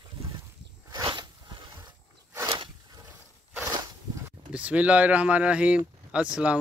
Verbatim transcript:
बिस्मिल्लाहिर्रहमानिर्रहीम। अस्सलाम